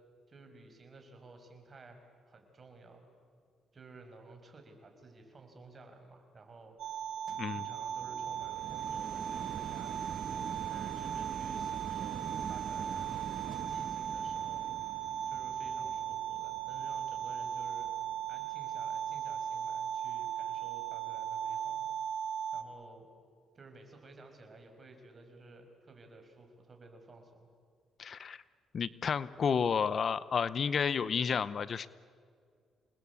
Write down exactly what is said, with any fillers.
就是旅行的时候心态很重要，就是能彻底把自己放松下来嘛。然后平常都是充满了工作和学习的压力，但是真正去享受大自然寂静的时候，就是非常舒服的，能让整个人就是安静下来，静下心来去感受大自然的美好。然后就是每次回想起来也会觉得就是特别的舒服，特别的放松。你看过呃，你应该有印象吧？就是